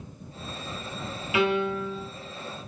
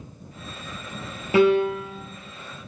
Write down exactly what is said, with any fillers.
(no speech)